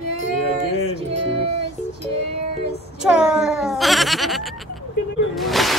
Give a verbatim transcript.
Cheers! Cheers! Cheers! Cheers!